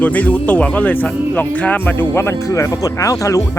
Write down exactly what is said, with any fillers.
โดยไม่รู้ตัวก็เลยลองข้ามมาดูว่ามันคืออะไรปรากฏอ้าวทะลุ